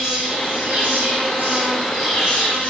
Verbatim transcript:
(no speech)